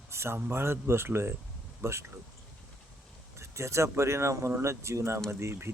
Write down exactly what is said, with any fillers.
सांभाळत बसलो आहे बसलो तर त्याचा परिणाम म्हणूनच जीवनामध्ये भीती